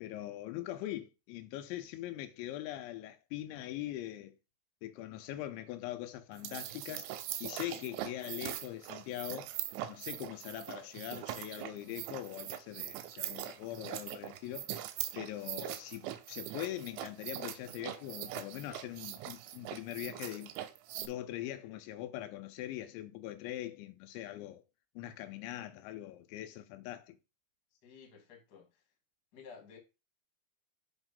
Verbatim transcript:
pero nunca fui. Y entonces siempre me quedó la, la espina ahí de, de conocer, porque me he contado cosas fantásticas y sé que queda lejos de Santiago. No sé cómo se hará para llegar, si hay algo directo o hay que hacer de, o sea, algún transbordo o algo por el estilo. Pero si se puede, me encantaría aprovechar este viaje, como por lo menos hacer un, un, un primer viaje de dos o tres días, como decías vos, para conocer y hacer un poco de trekking, no sé, algo, unas caminatas, algo que debe ser fantástico. Sí, perfecto. Mira, de,